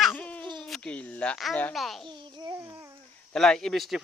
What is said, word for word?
Gila ya. Telah ibis